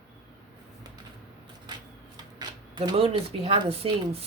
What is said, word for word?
The moon is behind the scenes